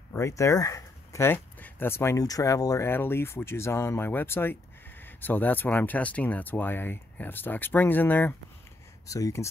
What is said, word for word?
right there. Okay, that's my new Traveler Add-A-Leaf, which is on my website. So that's what I'm testing. That's why I have stock springs in there. So you can